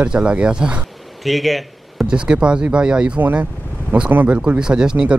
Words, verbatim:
चला गया था। ठीक है, जिसके पास भी भाई आईफोन है उसको मैं बिल्कुल भी सजेस्ट नहीं करूँ